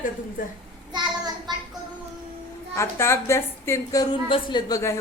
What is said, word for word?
तुमचा आता अभ्यास ते करून बसलेत बघा.